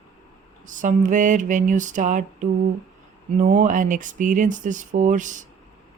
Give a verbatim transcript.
Somewhere when you start to know and experience this force,